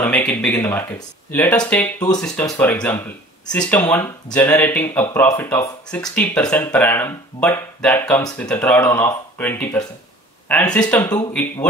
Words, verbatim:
make it big in the markets. Let us take two systems for example. System one generating a profit of sixty percent per annum, but that comes with a drawdown of twenty percent. And system two, it